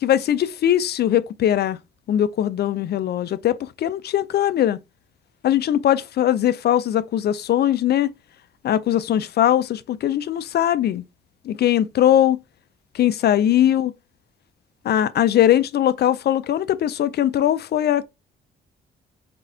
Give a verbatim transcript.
que vai ser difícil recuperar o meu cordão e o relógio, até porque não tinha câmera. A gente não pode fazer falsas acusações, né? Acusações falsas, porque a gente não sabe e quem entrou, quem saiu. A, a gerente do local falou que a única pessoa que entrou foi a